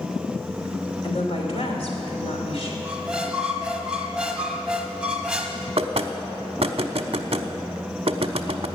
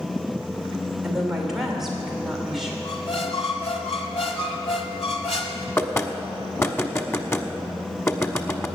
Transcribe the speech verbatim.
and then my dress would not be sure.